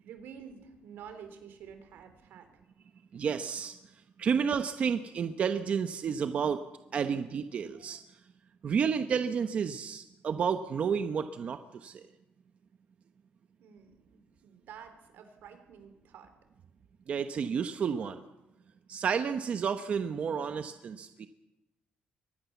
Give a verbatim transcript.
revealed knowledge he shouldn't have had. Yes, criminals think intelligence is about adding details. Real intelligence is about knowing what not to say. Hmm. That's a frightening thought. Yeah, it's a useful one. Silence is often more honest than speech.